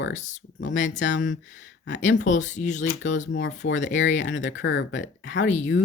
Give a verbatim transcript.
course, momentum, uh, impulse usually goes more for the area under the curve, but how do you